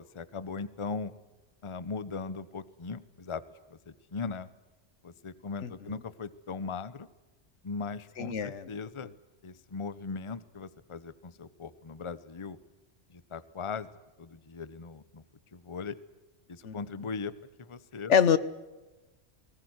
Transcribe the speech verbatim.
Você acabou então, hã, mudando um pouquinho os hábitos que você tinha, né. Você comentou que Uhum. nunca foi tão magro, mas com Sim, é. certeza esse movimento que você fazia com o seu corpo no Brasil, de estar quase que todo dia ali no no futevôlei, isso Uhum. contribuía para que você É, no